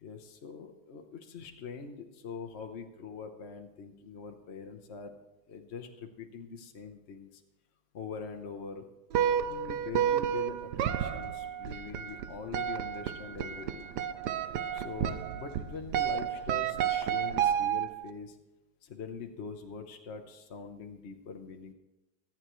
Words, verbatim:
Yes, so uh, it's a strange. So how we grow up and thinking our parents are uh, just repeating the same things over and over, and we barely pay the attentions, believing we already understand everything. So, but it, when the life starts showing its real face, suddenly those words start sounding deeper meaning.